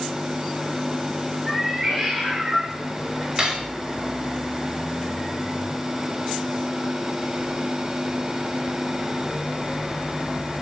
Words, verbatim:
(no speech)